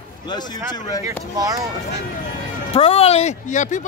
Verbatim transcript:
Bless you too, Ray. Here tomorrow. Probably, yeah. People.